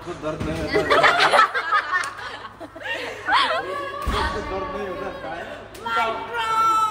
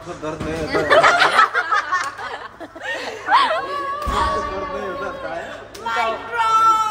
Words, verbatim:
तो दर्द नहीं होता दर्द नहीं होता है।